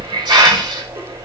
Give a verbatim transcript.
(no speech)